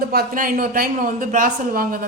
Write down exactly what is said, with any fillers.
வந்து பார்த்தீங்கன்னா இன்னொரு டைம் வந்து பிராசல் வாங்க